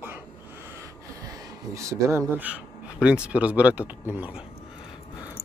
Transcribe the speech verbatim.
И собираем дальше. В принципе, разбирать-то тут немного.